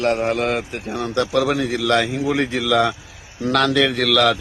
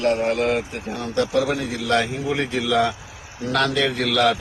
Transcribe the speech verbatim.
झालं, त्याच्यानंतर परभणी जिल्हा, हिंगोली जिल्हा, नांदेड जिल्हा,